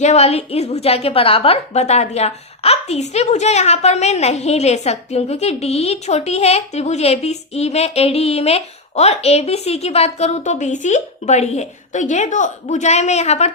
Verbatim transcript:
ये वाली इस भुजा के बराबर बता दिया। अब तीसरी भुजा यहाँ पर मैं नहीं ले सकती हूँ क्योंकि डी छोटी है त्रिभुज एबीसी में एडीई में, और एबीसी की बात करूं तो बीसी बड़ी है, तो ये दो भुजाएं मैं यहाँ पर